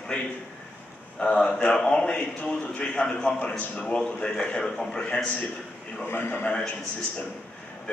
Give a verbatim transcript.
Great. Uh, there are only two to three hundred companies in the world today that have a comprehensive environmental management system